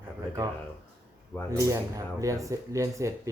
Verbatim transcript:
ครับแล้วก็เรียนครับเรียนเรียนเสร็จ